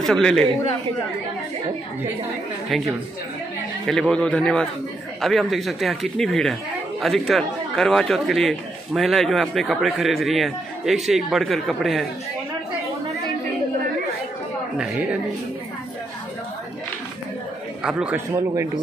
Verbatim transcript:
सब ले ले रहे। Thank you. चलिए बहुत बहुत धन्यवाद। अभी हम देख सकते हैं कितनी भीड़ है। अधिकतर करवा चौथ के लिए महिलाएं जो है अपने कपड़े खरीद रही हैं। एक से एक बढ़कर कपड़े हैं। नहीं आप लोग कस्टमर लोग